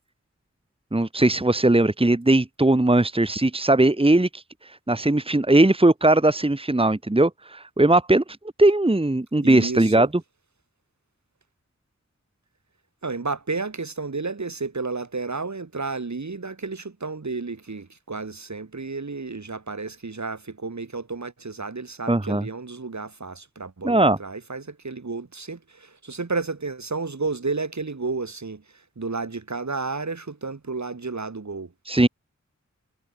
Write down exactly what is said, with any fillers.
Não sei se você lembra que ele deitou no Manchester City, sabe? Ele que na semifinal, ele foi o cara da semifinal, entendeu? O Mbappé não, não tem um, um desse, tá Isso. ligado? Não, o Mbappé, a questão dele é descer pela lateral, entrar ali e dar aquele chutão dele, que, que quase sempre ele já parece que já ficou meio que automatizado, ele sabe que ali Aham. é um dos lugares fácil pra bola Não, entrar e faz aquele gol sempre. Se você presta atenção, os gols dele é aquele gol assim, do lado de cada área, chutando pro lado de lá do gol. sim.